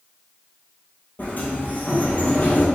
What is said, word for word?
(no speech)